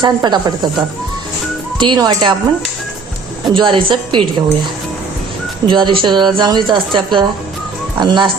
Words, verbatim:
छान पटापट करतात. तीन वाट्या आपण ज्वारीचं पीठ घेऊया. ज्वारी शरीराला चांगलीच असते आपल्याला आणि नाश्ता